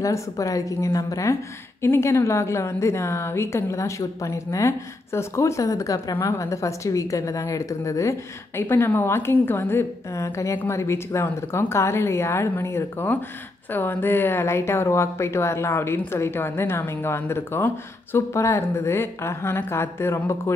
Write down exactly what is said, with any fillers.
எல்லாரும் சூப்பராக இருக்கீங்கன்னு நம்புகிறேன். இன்றைக்கான விலாகில் வந்து நான் வீக்கெண்டில் தான் ஷூட் பண்ணியிருந்தேன். ஸோ ஸ்கூல் சேர்ந்ததுக்கப்புறமா வந்து ஃபஸ்ட்டு வீக்கெண்டில் தாங்க எடுத்திருந்தது. இப்போ நம்ம வாக்கிங்க்கு வந்து கன்னியாகுமரி பீச்சுக்கு தான் வந்திருக்கோம். காலையில் ஏழு மணி இருக்கும். ஸோ வந்து லைட்டாக ஒரு வாக் போயிட்டு வரலாம் அப்படின்னு சொல்லிட்டு வந்து நாம் இங்கே வந்திருக்கோம். சூப்பராக இருந்தது, அழகான காற்று, ரொம்ப கூல்